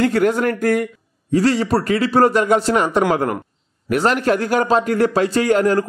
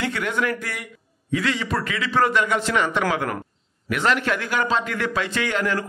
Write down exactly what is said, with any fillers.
దీనికి రీజన్ ఏంటి? ఇది ఇప్పుడు టీడీపీలో జరగాల్సిన అంతర్మదనం. నిజానికి అధికార పార్టీదే పైచేయి అని అనుకుంటున్నారు.